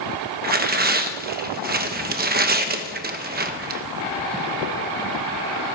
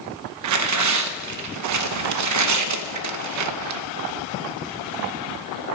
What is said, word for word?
(no speech)